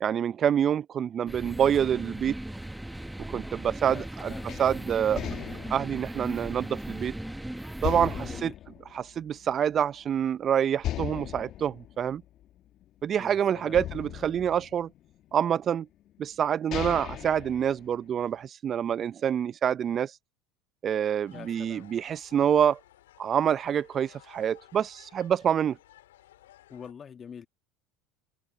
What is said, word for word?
يعني من كام يوم كنا بنبيّض البيت، وكنت باساعد باساعد أهلي إن إحنا ننضّف البيت، طبعًا حسّيت حسّيت بالسعادة عشان ريّحتهم وساعدتهم، فاهم؟ فدي حاجة من مفهوم. الحاجات اللي بتخلّيني أشعر عامةً بالسعادة إن أنا أساعد الناس برضه، وأنا باحس إن لمّا الإنسان يساعد الناس آآ يا بي سلام! بيحس إن هو عمل حاجة كويسة في حياته، بس أحب أسمع منّك. والله جميل.